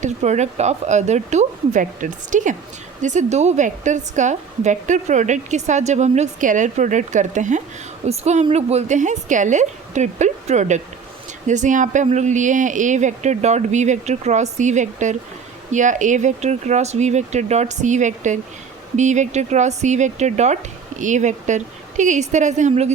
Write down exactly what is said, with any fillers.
Product of other two vectors, ठीक है। जैसे दो वेक्टर्स का वेक्टर प्रोडक्ट के साथ जब हम लोग स्केलर प्रोडक्ट करते हैं उसको हम लोग बोलते हैं स्केलर ट्रिपल प्रोडक्ट। जैसे यहाँ पे हम लोग लिए हैं ए vector dot B vector cross C vector, या ए vector cross B vector dot C vector, B vector cross C vector dot A vector, ठीक है। इस तरह से हम लोग